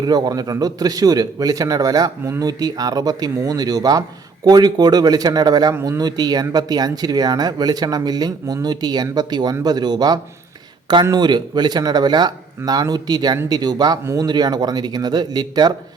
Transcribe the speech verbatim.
രൂപ കുറഞ്ഞിട്ടുണ്ട്. തൃശ്ശൂർ വെളിച്ചെണ്ണയുടെ വില മുന്നൂറ്റി അറുപത്തി മൂന്ന് രൂപ. കോഴിക്കോട് വെളിച്ചെണ്ണയുടെ വില മുന്നൂറ്റി എൺപത്തി അഞ്ച് രൂപയാണ്. വെളിച്ചെണ്ണ മില്ലിംഗ് മുന്നൂറ്റി എൺപത്തി ഒൻപത് രൂപ. കണ്ണൂർ വെളിച്ചെണ്ണയുടെ വില നാനൂറ്റി രണ്ട് രൂപ, മൂന്ന് രൂപയാണ് കുറഞ്ഞിരിക്കുന്നത് ലിറ്റർ.